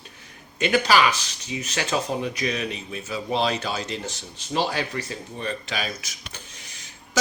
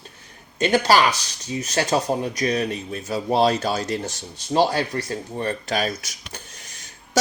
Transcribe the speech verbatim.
In the past, you set off on a journey with a wide-eyed innocence. Not everything worked out.